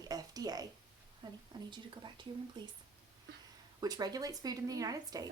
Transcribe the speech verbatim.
F D A, honey, I need you to go back to your room, please, which regulates food in the United States.